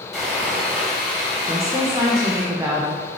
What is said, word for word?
I'm still trying to think about